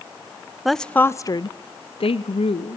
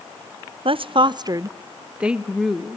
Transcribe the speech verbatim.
Thus fostered, they grew,